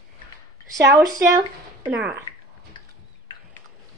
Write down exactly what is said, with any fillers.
Sausje, nou,